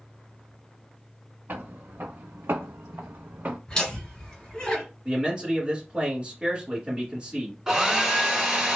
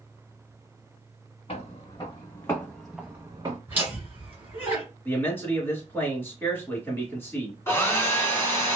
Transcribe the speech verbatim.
The immensity of this plain scarcely can be conceived.